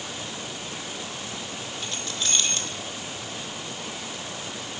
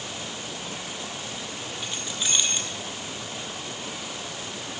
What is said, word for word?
(no speech)